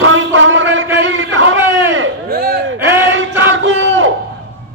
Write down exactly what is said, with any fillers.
আমাদেরকে নিতে হবে। এই চাকু